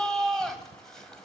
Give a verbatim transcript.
(no speech)